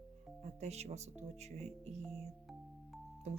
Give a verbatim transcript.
те, що вас оточує, і тому